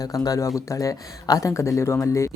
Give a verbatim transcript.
ಕಂಗಾಲು ಆಗುತ್ತಾಳೆ. ಆತಂಕದಲ್ಲಿರುವ ಮಲ್ಲಿ